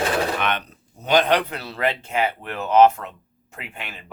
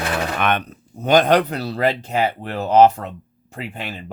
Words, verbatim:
I'm hoping Red Cat will offer a pre-painted